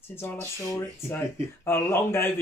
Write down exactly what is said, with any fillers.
since I last saw it, so a long overdue.